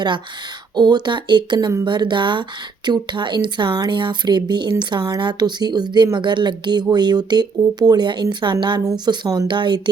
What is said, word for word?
ਉਹ ਤਾਂ ਇੱਕ ਨੰਬਰ ਦਾ ਝੂਠਾ ਇਨਸਾਨ ਆ, ਫਰੇਬੀ ਇਨਸਾਨ ਆ। ਤੁਸੀਂ ਉਸਦੇ ਮਗਰ ਲੱਗੇ ਹੋਏ ਹੋ ਤੇ ਉਹ ਭੋਲਿਆ ਇਨਸਾਨਾਂ ਨੂੰ ਫਸਾਉਂਦਾ ਏ ਤੇ